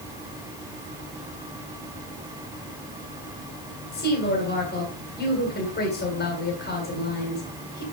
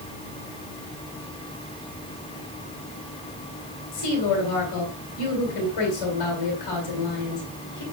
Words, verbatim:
See, Lord of Arkle, you who can prate so loudly of cods and lions,